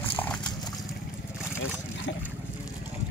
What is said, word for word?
Yes.